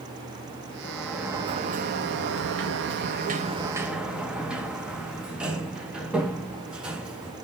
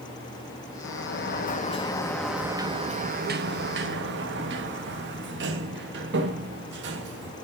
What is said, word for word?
(no speech)